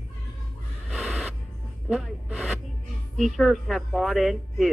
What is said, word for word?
Right. So teachers have bought into